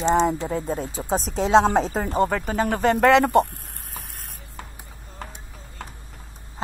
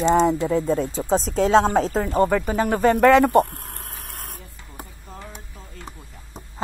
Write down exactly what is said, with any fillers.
Yan, dire-diretso. Kasi kailangan ma-turn over to ng November. Ano po?